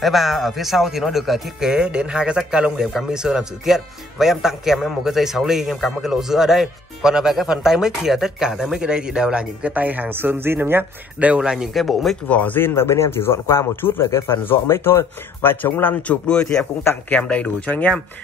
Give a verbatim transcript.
Thế và ở phía sau thì nó được thiết kế đến hai cái rắc ca lông để em cắm mixer làm sự kiện. Và em tặng kèm em một cái dây sáu ly, em cắm một cái lỗ giữa ở đây. Còn là về cái phần tay mic thì tất cả tay mic ở đây thì đều là những cái tay hàng sơn zin em nhé. Đều là những cái bộ mic vỏ zin và bên em chỉ dọn qua một chút về cái phần dọ mic thôi. Và chống lăn chụp đuôi thì em cũng tặng kèm đầy đủ cho anh em.